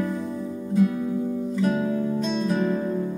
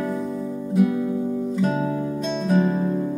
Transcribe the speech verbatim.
(no speech)